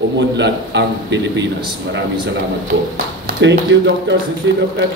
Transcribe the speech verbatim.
umunlad ang Pilipinas. Maraming salamat po. Thank you, Doctor Cecilio Pep.